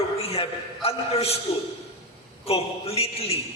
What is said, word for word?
we have understood completely